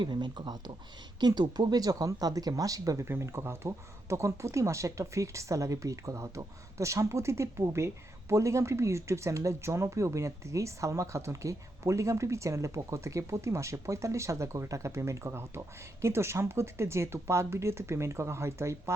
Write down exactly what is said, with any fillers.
Payment করা হতো। কিন্তু পূর্বে যখন তাদেরকে মাসিকভাবে পেমেন্ট করা হতো তখন প্রতি মাসে একটা ফিক্সড স্যালারি পেড করা হতো। তো সাম্প্রতিকের পূর্বে পল্লিগ্রাম টিভি ইউটিউব চ্যানেলের জনপ্রিয় অভিনেত্রী সালমা খাতুনকে পল্লিগ্রাম টিভি চ্যানেলের পক্ষ থেকে প্রতি মাসে পঁয়তাল্লিশ হাজার করে টাকা পেমেন্ট করা হতো। কিন্তু সাম্প্রতিকতে যেহেতু পার ভিডিওতে পেমেন্ট করা হয়, তো এই